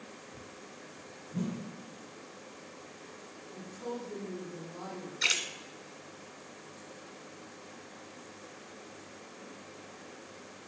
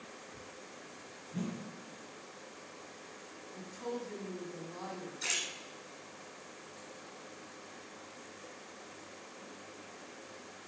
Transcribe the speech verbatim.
told him he was a liar.